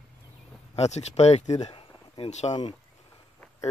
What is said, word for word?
That's expected in some